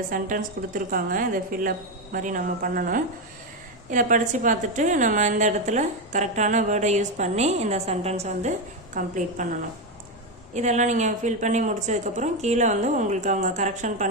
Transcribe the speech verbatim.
Sentence கொடுத்துருக்காங்க, இதை fill up மாதிரி நம்ம பண்ணணும். இதை படித்து பார்த்துட்டு நம்ம இந்த இடத்துல கரெக்டான வேர்டை யூஸ் பண்ணி இந்த சென்டென்ஸ் வந்து கம்ப்ளீட் பண்ணணும். இதெல்லாம் நீங்கள் ஃபில் பண்ணி முடிச்சதுக்கப்புறம் கீழே வந்து உங்களுக்கு அவங்க கரெக்ஷன் பண்ணி